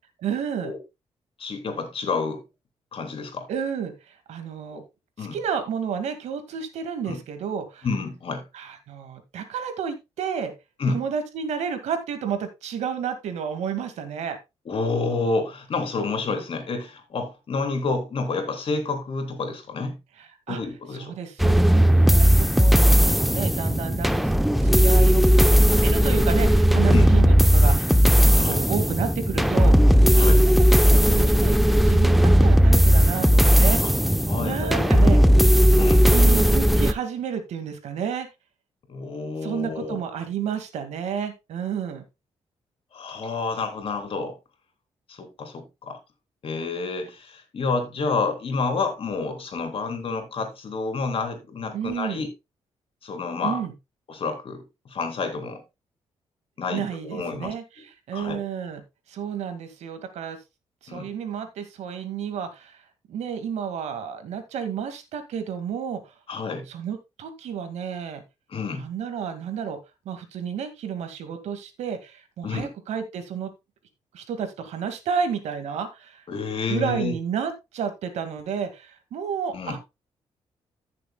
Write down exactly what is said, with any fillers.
うん。ちやっぱ違う感じですか？うん。あの、好きうん。なものはね、共通してるんですうん。けど、うん、はい。あの、だからといって、うん。友達になれるかっていうとまた違うなっていうのは思いましたね。おお、なんかそれ面白いですね。え、あ、何が、なんかやっぱ性格とかですかね？どあ、ういうことでしょう？そうです。あの、こうね、だんだんだんだんこう出会いを重ねるというかね、うん。話す機会とかが、こう多くなってくると、あ、はい。この子ちょっとね、嫌なタイプだなとかね、あ、はいはいなんかはい。ね、うん。気づき始めるっていうんですかね。おそんなことお。もありましたね。うん。はあ、なるほどなるほど。そっかそっか。へえ。いや、じゃあ、今はもうそのバンドの活動もななくなうん。り、その、まあ、うん。おそらくファンサイトもないとないで思います。すね。うはい。ーん、そうなんですよ。だから、そういう意うん。味もあって、疎遠には、ね、今はなっちゃいましたけども、はい。その時はね、うん。なんなら、なんだろう、ま、普通にね、昼間仕事して、もう早うん。く帰ってそのひ人たちと話したいみたいなえぐらいにえ。なっちゃってたので、もう、あ、うん。